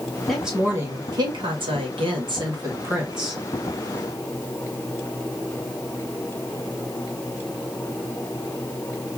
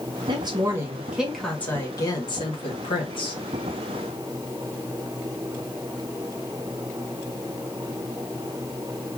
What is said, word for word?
Next morning, King Kansai again sent for the prince.